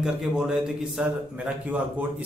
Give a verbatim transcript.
करके बोल रहे थे कि सर मेरा क्यूआर कोड